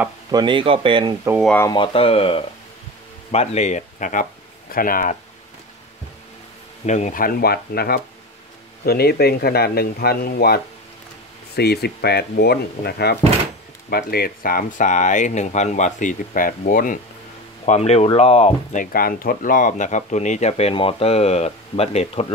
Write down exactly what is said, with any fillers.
ครับตัวนี้ก็เป็นตัวมอเตอร์บัตเลดนะครับขนาด หนึ่งพัน วัตต์นะครับตัวนี้เป็นขนาด หนึ่งพัน วัตต์สี่สิบแปดโวลต์นะครับบัตเลดสามสาย หนึ่งพัน วัตต์สี่สิบแปดโวลต์ความเร็วรอบในการทดรอบนะครับตัวนี้จะเป็นมอเตอร์บัตเลดทด